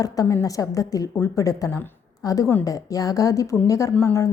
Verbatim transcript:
അർത്ഥം എന്ന ശബ്ദത്തിൽ ഉൾപ്പെടുത്തണം. അതുകൊണ്ട് യാഗാദി പുണ്യകർമ്മങ്ങൾ